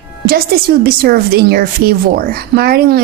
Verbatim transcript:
justice will be served in your favor. Maaaring